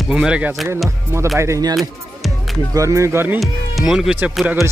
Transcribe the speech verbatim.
घुमेर गएको छ कि ल म त बाहिर हिँडिहालेँ गर्मी गर्मी मनको इच्छा पुरा गरि